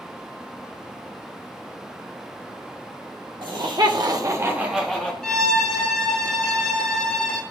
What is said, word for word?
(no speech)